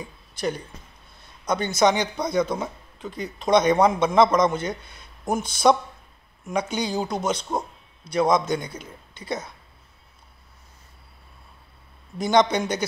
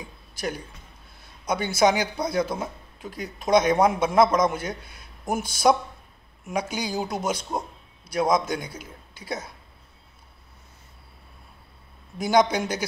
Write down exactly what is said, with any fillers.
चलिए अब इंसानियत पे आ जाता हूँ मैं, क्योंकि थोड़ा हैवान बनना पड़ा मुझे उन सब नकली यूट्यूबर्स को जवाब देने के लिए, ठीक है। बिना पेन दे के